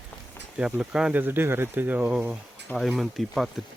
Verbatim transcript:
ते आपलं कांद्याचं ढिगार आहे त्याच्यावर आई म्हणती पात